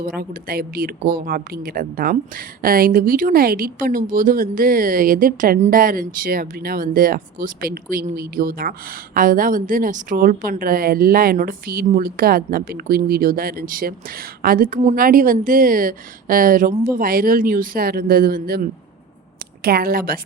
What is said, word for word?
ஓவராக கொடுத்தா எப்படி இருக்கும் அப்படிங்கிறது தான். இந்த வீடியோ நான் எடிட் பண்ணும்போது வந்து எது ட்ரெண்டாக இருந்துச்சு அப்படின்னா வந்து அஃப்கோர்ஸ் பென் குயின் வீடியோ தான். அதுதான் வந்து நான் ஸ்க்ரோல் பண்ணுற எல்லாம் என்னோடய ஃபீட் முழுக்க அதுதான் பென் குயின் வீடியோ தான் இருந்துச்சு. அதுக்கு முன்னாடி வந்து ரொம்ப வைரல் நியூஸாக இருந்தது வந்து கேரளா பஸ்